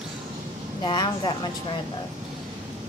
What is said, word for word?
Yeah, I don't got much more left.